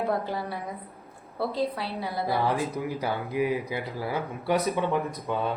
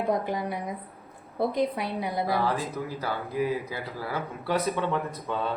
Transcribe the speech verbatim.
பார்க்கலாம் நாங்க. Okay fine நல்லதா. ஆதி தூங்கிட்டா அங்கே தியேட்டர்ல. முக்காசி படம் பார்த்துச்சுப்பா.